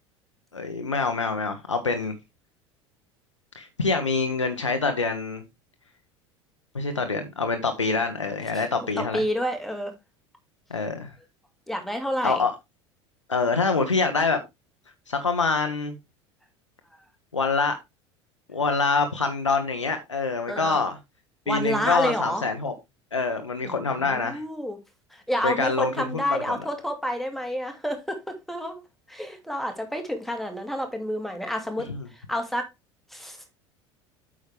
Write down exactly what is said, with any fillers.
เอ้ยไม่เอาไม่เอาไม่เอาเอาเป็นพี่อยากมีเงินใช้ต่อเดือนไม่ใช่ต่อเดือนเอาเป็นต่อปีแล้วกันเอออยากได้ต่อปีต่อเท่าไหร่ปีด้วย เออ เอออยากได้เท่าไหร่เอาเอาเออถ้าสมมติพี่อยากได้แบบสักประมาณวันละวันละพันดอลอย่างเงี้ยเออมันก็ปีวันหนึ่งละก็เลยเหรสามอแสนหกเออมันมีคนทำได้นะอู้อย่าโดเอายกามีรคลนงทุนทำหุ้นได้ปันผเอาลอ่ะทั่วๆไปได้ไหมอะ เราอาจจะไม่ถึงขนาดนั้นถ้าเราเป็นมือใหม่นะอ่ะสมมติอืมเอาสัก